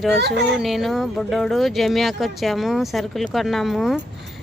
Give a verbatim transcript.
ఈరోజు నేను బుడ్డోడు జమియాకి వచ్చాము, సరుకులు కొన్నాము.